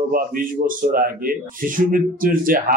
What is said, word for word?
বা বিশ বছর আগে শিশু মৃত্যুর যে হার